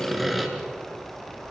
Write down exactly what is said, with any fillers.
(no speech)